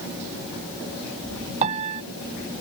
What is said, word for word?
(no speech)